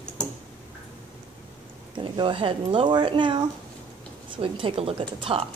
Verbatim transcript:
I'm going to go ahead and lower it now so we can take a look at the top.